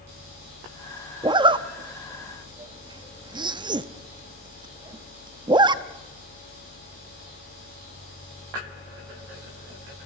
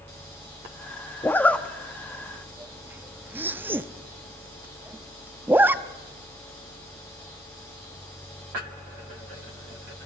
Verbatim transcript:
(no speech)